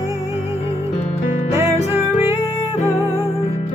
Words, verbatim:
(no speech)